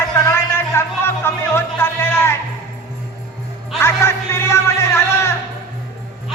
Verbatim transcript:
सगळ्यांना संप कमी होत चाललेला आहे. आकाश मीडियामध्ये झालं